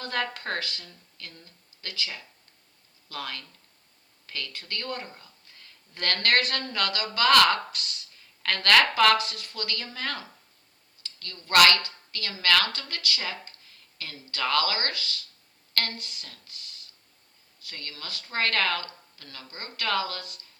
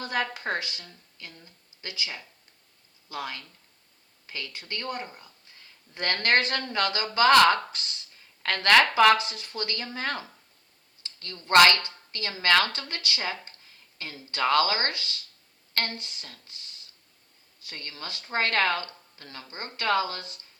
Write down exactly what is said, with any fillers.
that person in the check line paid to the order of. Then there's another box, and that box is for the amount. You write the amount of the check in dollars and cents. So you must write out the number of dollars